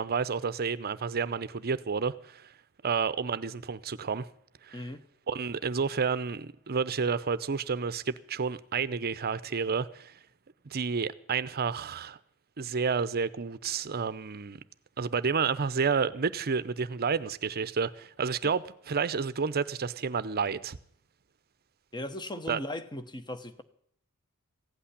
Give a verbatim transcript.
man weiß auch, dass er eben einfach sehr manipuliert wurde, äh, um an diesen Punkt zu kommen. Mhm. Und insofern würde ich dir da voll zustimmen, es gibt schon einige Charaktere, die einfach sehr, sehr gut, ähm, also bei denen man einfach sehr mitfühlt mit deren Leidensgeschichte. Also ich glaube, vielleicht ist es grundsätzlich das Thema Leid. Ja, das ist schon so ein da, Leitmotiv, was ich